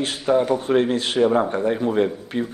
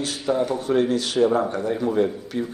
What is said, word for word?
niż ta, po której mieć szyję bramka. Tak jak mówię, piłka